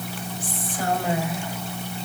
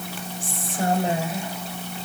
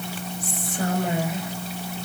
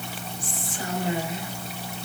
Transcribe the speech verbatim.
Summer.